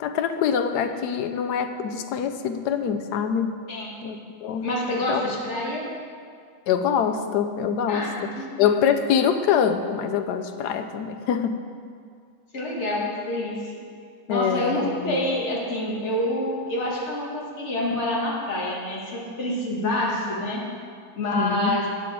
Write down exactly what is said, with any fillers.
Tá tranquilo, é um lugar que não é desconhecido pra mim, sabe. Sim. Eu tô Mas você gosta de então praia? Eu gosto, eu gosto. Eu prefiro o campo, mas eu gosto de praia também. Que legal, que delícia. Nossa, eu não É. sei, assim, eu eu acho que eu não conseguiria morar na praia, né, se eu precisasse, né, mas Uhum.